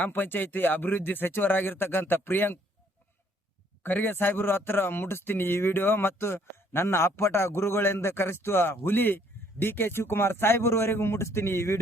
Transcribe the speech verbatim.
ಗ್ರಾಮ ಪಂಚಾಯತಿ ಅಭಿವೃದ್ಧಿ ಸಚಿವರಾಗಿರ್ತಕ್ಕಂಥ ಪ್ರಿಯಾಂಕ್ ಖರ್ಗೆ ಸಾಹೇಬರು ಹತ್ರ ಮುಟ್ಟಿಸ್ತೀನಿ ಈ ವಿಡಿಯೋ. ಮತ್ತು ನನ್ನ ಅಪ್ಪಟ ಗುರುಗಳಿಂದ ಕರೆಸುವ ಹುಲಿ ಡಿ ಕೆ ಶಿವಕುಮಾರ್ ಸಾಹೇಬರವರೆಗೂ ಮುಟ್ಟಿಸ್ತೀನಿ ಈ ವಿಡಿಯೋ.